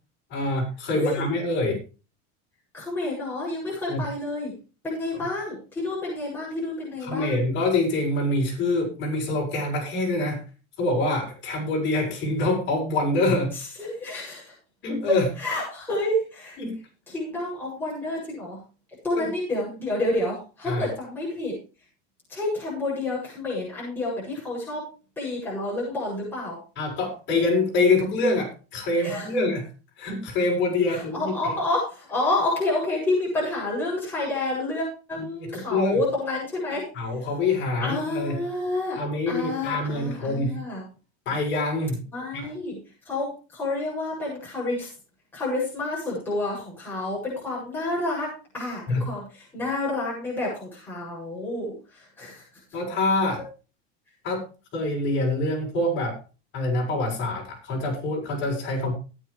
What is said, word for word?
เอ่อเคยมาไหมเอ่ยเขมรเหรอยังไม่เคยไปเลยเป็นไงบ้างที่นู่นเป็นไงบ้างที่นู่นเป็นไงเขมบ้างรก็จริงๆมันมีชื่อมันมีสโลแกนประเทศด้วยนะเขาบอกว่า Cambodia Kingdom of Wonder เออเฮ้ย Kingdom of Wonder จริงเหรอตัวนั้นนี่เดี๋ยวเดี๋ยวเดี๋ยวเดี๋ยวถ้าเกิดอ่าจำไม่ผิดใช่แคนโบเดียเขมรอันเดียวกับที่เขาชอบตีกับเราเรื่องบอลหรือเปล่าอ่าก็ตีกันตีกันทุกเรื่องอ่ะเคลมทุกเรื่องอ่ะเคลมโบเดียคืออ๋อที่อ๋ออ๋ออ๋อโอเคโอเคที่มีปัญหาเรื่องชายแดนเรื่องมีทุกเขาเรื่องตรงนั้นใช่ไหมเขาพระวิหารอ่อะไราตอนนี้อ่ามีการเมือ่าองธงอ่า ไปยังไม่เขาเขาเรียกว่าเป็นคาริสคาริสมาส่วนตัวของเขาเป็นความน่ารักอ่าเป็นความน่ารักในแบบของเขาก็ถ้าถ้าเคยเรียนเรื่องพวกแบบอะไรนะประวัติศาสตร์อ่ะเขาจะพูดเขาจะใช้คำ